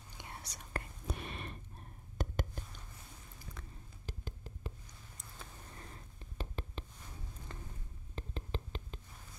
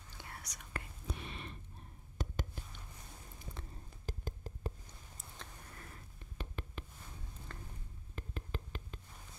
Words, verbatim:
Yes, okay.